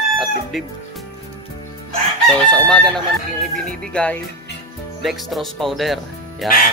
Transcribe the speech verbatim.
at dibdib. So sa umaga naman yung ibinibigay, dextrose powder. Yan.